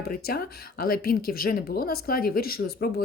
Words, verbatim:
бриття, але пінки вже не було на складі, вирішили спробувати